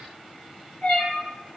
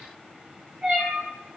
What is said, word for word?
(no speech)